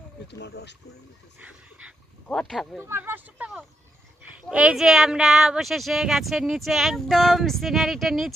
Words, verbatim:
কথা বল। এই যে আমরা অবশেষে গাছের নিচে একদম সিনারিটা নিচে